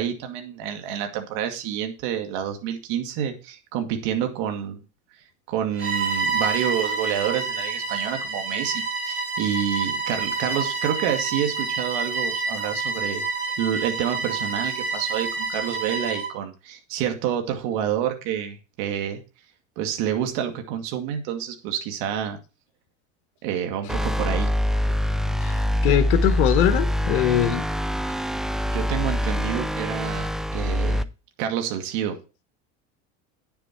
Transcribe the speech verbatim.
ahí también en, en la temporada siguiente, la dos mil quince, compitiendo con, con varios goleadores de la Liga Española como Messi. Y Car- Carlos, creo que sí he escuchado algo hablar sobre l- el tema personal que pasó ahí con Carlos Vela y con cierto otro jugador que, que pues le gusta lo que consume, entonces pues quizá eh, va un poco por ahí. ¿Qué, qué otro jugador era? Eh, Yo tengo entendido que era eh, Carlos Salcido.